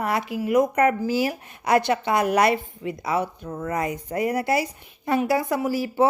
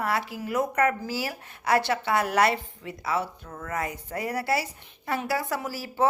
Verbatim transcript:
ang aking low carb meal at saka life without rice. Ayan na guys, hanggang sa muli po.